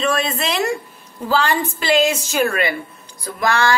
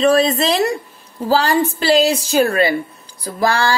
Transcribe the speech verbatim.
zero is in ones place, children. So one